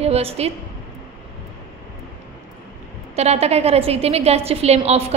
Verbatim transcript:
व्यवस्थित. तर आता काय करायचं, इथे मी गॅसची फ्लेम ऑफ